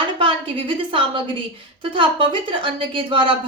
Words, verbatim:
पान की विविध सामग्री तथा पवित्र अन्न के द्वारा